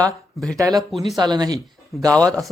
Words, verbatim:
भेटायला कुणीच आलं नाही. गावात असं